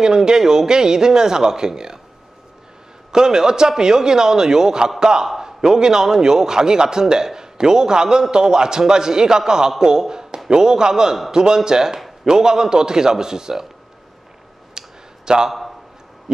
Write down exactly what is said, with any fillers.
이는 게 요게 이등변 삼각형이에요. 그러면 어차피 여기 나오는 요 각과 여기 나오는 요 각이 같은데 요 각은 또 마찬가지 이 각과 같고 요 각은 두 번째 요 각은 또 어떻게 잡을 수 있어요? 자,